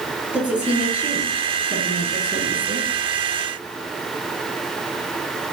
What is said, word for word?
But does he meet you? Something like this, what you say?